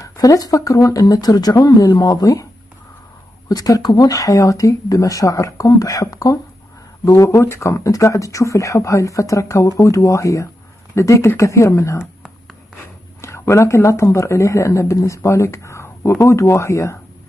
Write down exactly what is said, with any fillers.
فلا تفكرون أن ترجعون من الماضي وتكركبون حياتي بمشاعركم بحبكم بوعودكم. أنت قاعد تشوف الحب هاي الفترة كوعود واهية، لديك الكثير منها، ولكن لا تنظر إليه لأنه بالنسبة لك وعود واهية.